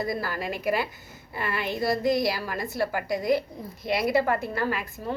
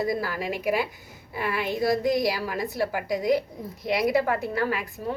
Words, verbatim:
அதுன்னு நான் நினைக்கிறேன். இது வந்து என் மனசில் பட்டது. என்கிட்ட பார்த்திங்கன்னா மேக்ஸிமம்